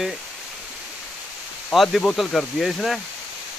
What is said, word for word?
आधी बोतल कर दिया इसने।